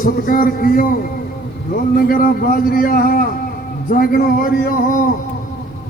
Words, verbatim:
सत्कार कियो ढोल नगारा बाज रिया हा जागणो हो रियो हो।